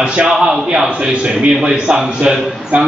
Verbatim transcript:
消耗掉，所以水面会上升。刚